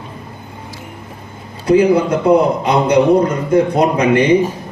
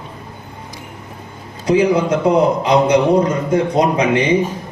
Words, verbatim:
புயல் வந்தப்போ அவங்க ஊர்ல இருந்து போன் பண்ணி